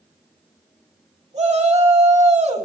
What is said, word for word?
Woo!